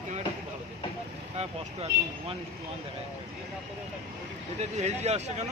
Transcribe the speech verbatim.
ক্যামেরাটা খুব ভালো দেখতে। হ্যাঁ স্পষ্ট একদম ওয়ান ইস টু ওয়ান দেখা যাচ্ছে। এটা কি এইচডি আসছে কেন?